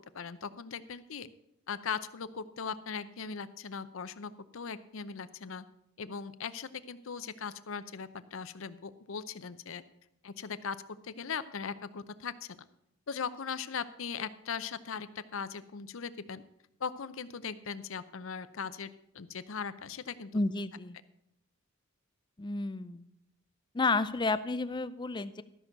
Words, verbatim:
করতে পারেন। তখন দেখবেন কি আ কাজগুলো করতেও আপনার একঘেয়েমি লাগছে না, পড়াশোনা করতেও একঘেয়েমি লাগছে না। এবং একসাথে কিন্তু যে কাজ করার যে ব্যাপারটা আসলে ব বলছিলেন যে, একসাথে কাজ করতে গেলে আপনার একাগ্রতা থাকছে না। তো যখন আসলে আপনি একটার সাথে আরেকটা কাজ এরকম জুড়ে দিবেন, তখন কিন্তু দেখবেন যে আপনার কাজের যে ধারাটা সেটা কিন্তু উম ঠিক জি, জি। থাকবে। হুম। না আসলে আপনি যেভাবে বললেন যে